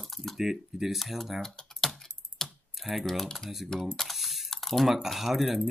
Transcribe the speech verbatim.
you did you did as hell now. Hi girl, how's it going? Oh my, how did I miss